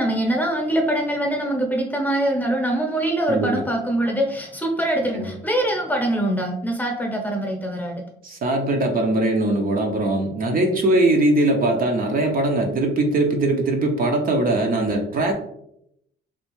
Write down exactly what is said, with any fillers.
நம்ம என்னதான் ஆங்கில படங்கள் வந்து நமக்கு பிடித்த மாரி இருந்தாலும், நம்ம மொழியில ஒரு கண்டிப்பா. படம் பார்க்கும் பொழுது சூப்பரா எடுத்திருக்காங்க. வேற எதுவும் படங்கள் உண்டா? இந்த சார்பட்டா பரம்பரை தவிர அடுத்து? சார்பேட்டா பரம்பரைன்னு ஒண்ணு படம். அப்புறம் நகைச்சுவை ரீதியில பார்த்தா நெறைய படங்க. திருப்பி, திருப்பி, திருப்பி, திருப்பி படத்த விட நான் அந்த ட்ராக்